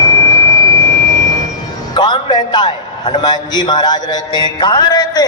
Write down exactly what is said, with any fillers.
कौन रहता है? हनुमान जी महाराज रहते हैं। कहाँ रहते हैं?